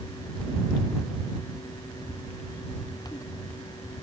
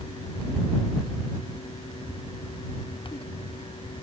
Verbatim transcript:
(no speech)